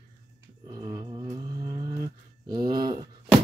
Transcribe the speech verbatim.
Uh, uh.